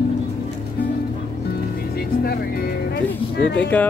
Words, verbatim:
Si Sister eh. Si Teka.